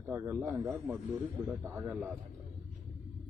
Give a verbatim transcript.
ಆಗಲ್ಲ, ಹಂಗಾಗಿ ಮೊದಲೂರಿಗೆ ಬಿಡೋಕ್ಕಾಗಲ್ಲ ಅಂತ.